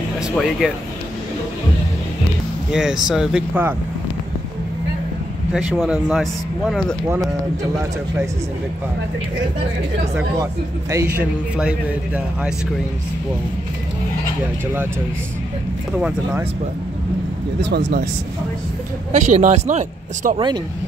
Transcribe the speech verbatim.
That's what you get. Yeah, so Vic Park. It's actually one of the nice, one of the one of the gelato places in Vic Park. Because they've got Asian flavored uh, ice creams. Well, yeah, gelatos. The other ones are nice, but yeah, this one's nice. Actually, a nice night. It stopped raining.